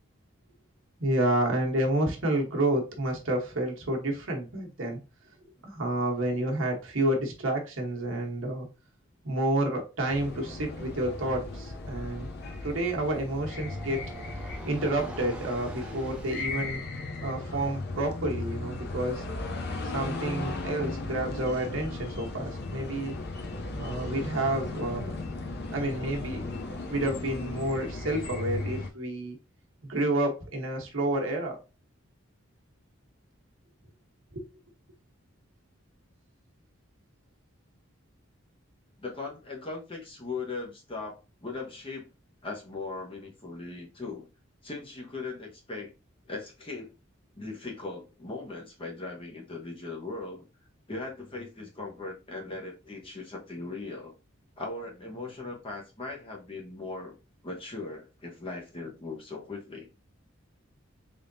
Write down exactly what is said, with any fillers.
Yeah, and emotional growth must have felt so different back then, uh, when you had fewer distractions and uh, more time to sit with your thoughts. And today, our emotions get interrupted uh, before they even uh, form properly, you know, because something else grabs our attention so fast. Maybe uh, we'd have, uh, I mean, maybe we'd have been more self aware if we grew up in a slower era. The con- and conflicts would have stopped, would have shaped us more meaningfully too, since you couldn't expect escape difficult moments by driving into the digital world. You had to face discomfort and let it teach you something real. Our emotional paths might have been more mature if life didn't move so quickly.